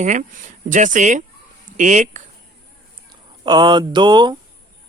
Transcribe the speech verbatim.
हैं, जैसे एक, दो,